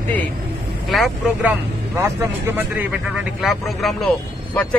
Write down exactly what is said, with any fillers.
club programme రాష్ట్ర ముఖ్యమంత్రి పెట్టినటువంటి క్లాబ్ ప్రోగ్రామ్ లో స్వచ్ఛ